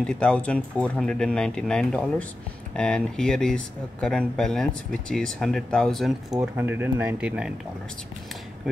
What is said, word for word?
twenty thousand four hundred ninety-nine dollars, and here is a current balance which is one hundred thousand four hundred ninety-nine dollars.